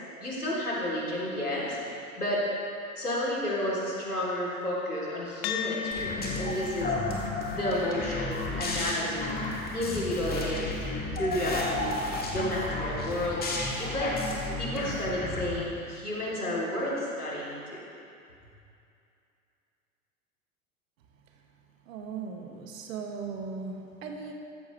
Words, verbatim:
You still had religion, yes, but suddenly there was a stronger focus on human experience, and this is the emotion, anatomy, individualism, curiosity, the natural world. It's like people started saying humans are worth studying too. Oh, so I mean,